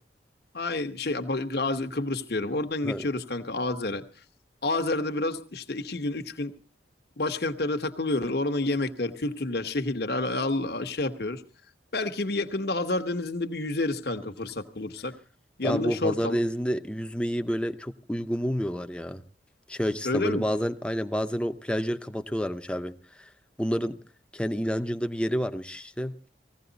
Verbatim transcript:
Ay şey Gazi Kıbrıs diyorum. Oradan Ha. geçiyoruz kanka Azer'e. Azer'de biraz işte iki gün üç gün başkentlerde takılıyoruz. Oranın yemekler, kültürler, şehirler al, al- şey yapıyoruz. Belki bir yakında Hazar Denizi'nde bir yüzeriz kanka fırsat bulursak. Abi Yanında o şort Hazar al. Denizi'nde yüzmeyi böyle çok uygun bulmuyorlar ya. Şey açısından Öyle böyle mi? bazen aynen bazen o plajları kapatıyorlarmış abi. Bunların kendi inancında bir yeri varmış işte.